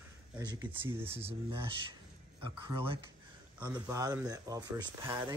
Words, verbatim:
As you can see, this is a mesh acrylic on the bottom that offers padding.